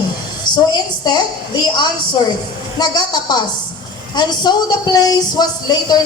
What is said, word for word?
So instead, they answered, Nagatapas. And so the place was later